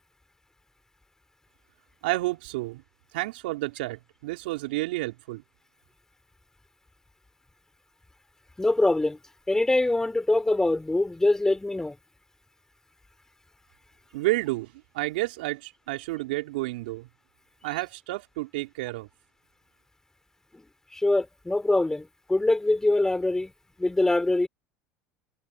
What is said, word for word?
I hope so. Thanks for the chat. This was really helpful. No problem. Anytime you want to talk about books, just let me know. Will do. I guess I, sh- I should get going though. I have stuff to take care of. Sure, no problem. Good luck with your library, with the library.